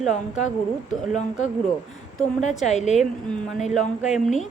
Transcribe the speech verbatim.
লঙ্কা গুঁড়ো লঙ্কা গুঁড়ো তোমরা চাইলে মানে লঙ্কা এমনি